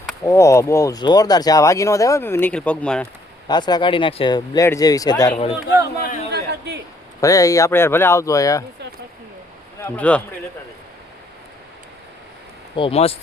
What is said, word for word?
ઓહ બહુ જોરદાર છે આ વાગી નો દેવા નિખિલ પગમાં આસરા કાઢી નાખશે બ્લેડ જેવી છે ધારવાળી ભલે એ આપણે યાર ભલે આવતો હોય જો ઓ મસ્ત